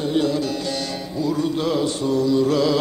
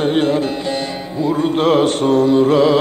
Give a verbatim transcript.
Burada sonra